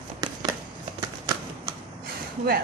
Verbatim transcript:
Well,